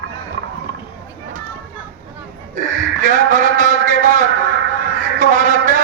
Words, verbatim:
यह भरतदास के बाद तुम्हारा